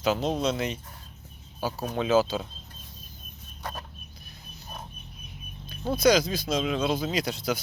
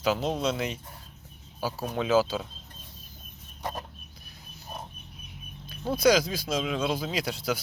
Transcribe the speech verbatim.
встановлений акумулятор. Ну це, звісно, ви розумієте, що це